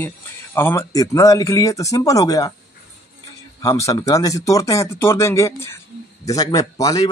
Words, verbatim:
अब हम इतना लिख लिए तो सिंपल हो गया। हम समीकरण जैसे तोड़ते हैं तो तोड़ देंगे, जैसा कि मैं पहले